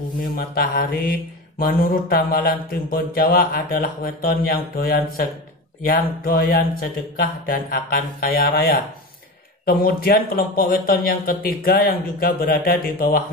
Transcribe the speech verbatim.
bumi matahari. Menurut ramalan Primbon Jawa adalah weton yang doyan yang doyan sedekah dan akan kaya raya. Kemudian kelompok weton yang ketiga yang juga berada di bawah